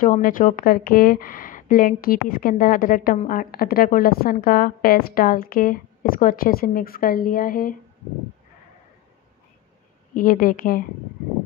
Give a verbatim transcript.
जो हमने चॉप करके ब्लेंड की थी इसके अंदर अदरक टमा अदरक और लहसुन का पेस्ट डाल के इसको अच्छे से मिक्स कर लिया है। ये देखें